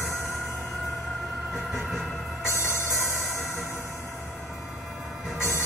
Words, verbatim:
(no speech)